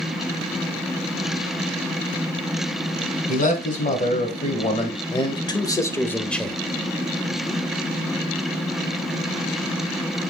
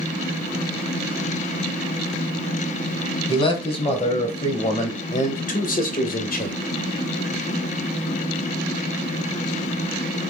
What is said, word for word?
He left his mother, a free woman, and two sisters in chains.